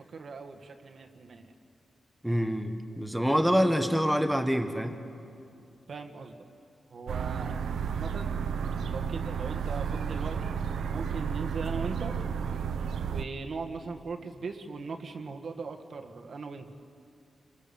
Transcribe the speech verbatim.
مستقر قوي بشكل مية في المية يعني. امم بس ما هو ده بقى اللي هيشتغلوا عليه بعدين، فاهم؟ فاهم قصدك. هو عامة لو كده، لو انت فاضي دلوقتي ممكن ننزل انا وانت ونقعد مثلا في ورك سبيس ونناقش الموضوع ده اكتر انا وانت.